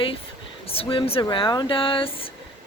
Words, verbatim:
Life swims around us.